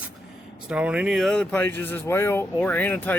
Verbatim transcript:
It's on any other pages as well, or annotate.